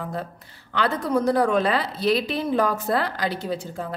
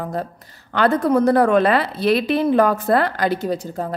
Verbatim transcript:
அதுக்கு முந்தின ரோல எயிட்டீன் லாக்ஸை அடுக்கி வச்சுருக்காங்க.